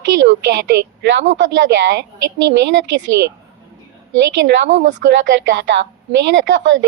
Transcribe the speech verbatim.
के लोग कहते, रामू पगला गया है, इतनी मेहनत किस लिए? लेकिन रामू मुस्कुरा कर कहता, मेहनत का फल